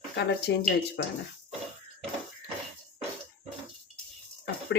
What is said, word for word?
Colour change ஆயிடுச்சு பாருங்க. அப்படி